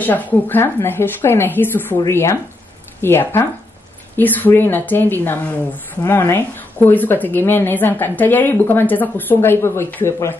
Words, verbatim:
Shafuka na heshka ina hii sufuria. Hii hapa. Hii sufuria inatendi na move. Umeona eh? Kwa hiyo ukategemea naweza nitajaribu kama nitaweza kusonga hivyo hivyo ikiwepo.